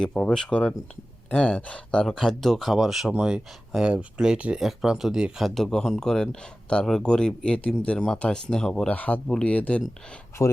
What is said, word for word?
প্রবেশ করেন। হ্যাঁ, তারপর খাদ্য খাবার সময় প্লেটের এক প্রান্ত দিয়ে খাদ্য গ্রহণ করেন। তারপরে গরিব এতিমদের মাথায় স্নেহ ভরে হাত বুলিয়ে দেন।